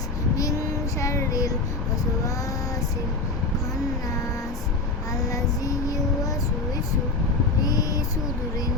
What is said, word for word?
min syarril waswasil khannas allazi yuwaswisu fi sudurin